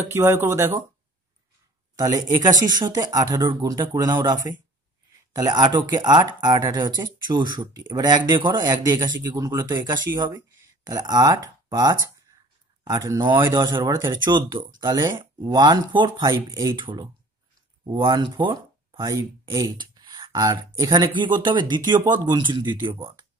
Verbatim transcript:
কিভাবে করবো দেখো, তাহলে একাশির সাথে আঠারোর গুণটা করে নাও রাফে, তাহলে আট ওকে আট, আট আটে হচ্ছে চৌষট্টি। এবারে এক দিয়ে করো, এক দিয়ে একাশিকে গুণ করলে তো একাশি হবে, তাহলে আট পাঁচ আট নয় দশ এগারো বারো তেরো চোদ্দ, তাহলে ওয়ান ফোর ফাইভ এইট হলো, ওয়ান ফোর ফাইভ এইট। আর এখানে কি করতে হবে, দ্বিতীয় পদ গুণ চিহ্ন দ্বিতীয় পদ,